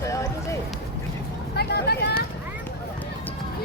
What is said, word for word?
大哥，大哥。